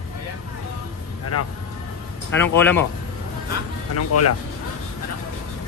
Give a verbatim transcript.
Ano? Anong cola mo? Ha? Anong cola?